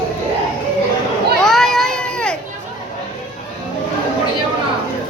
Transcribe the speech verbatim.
ওই ওই ওই